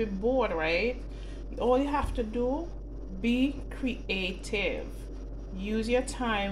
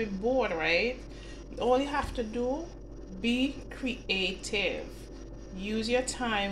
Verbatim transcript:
board, right? All you have to do, be creative. Use your time